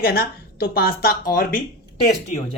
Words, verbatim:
है ना, तो पास्ता और भी टेस्टी हो जाए।